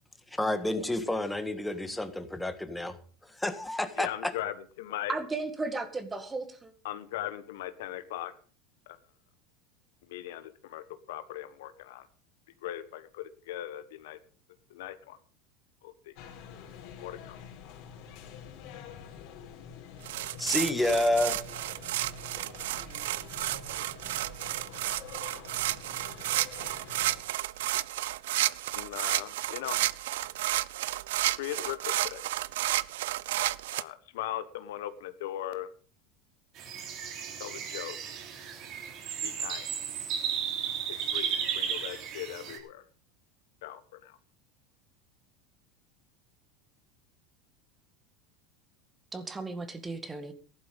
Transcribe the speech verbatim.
All right, been too fun. I need to go do something productive now. Yeah, I'm driving to my... I've been productive the whole time. I'm driving to my ten o'clock uh, meeting on this commercial property I'm working on. It'd be great if I could put it together. That'd be nice. It's a nice one. We'll see. More to come. See ya. And, uh, you know, create a ripple today. Uh, smile at someone, open a door, tell a joke, be kind. It's free. Sprinkle that shit everywhere. Ciao for now. Don't tell me what to do, Tony.